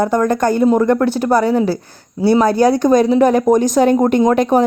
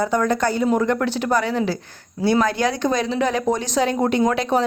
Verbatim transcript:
അവളുടെ കയ്യിൽ മുറുകെ പിടിച്ചിട്ട് പറയുന്നുണ്ട്, നീ മര്യാദയ്ക്ക് വരുന്നുണ്ടോ അല്ലെ പോലീസുകാരെയും കൂട്ടി ഇങ്ങോട്ടേക്ക് വന്നിട്ട്